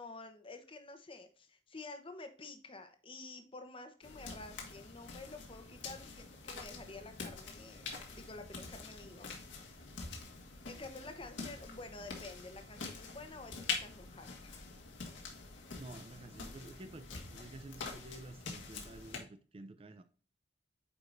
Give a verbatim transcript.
No, es que no sé, si algo me pica y por más que me rasgue, no me lo puedo quitar, siento que me dejaría la carne, digo la piel de carne viva. En cambio la canción, bueno, depende, la canción es buena o es una canción jala. No, la canción es que pues, hay que sentir que la estoy repitiendo cabeza.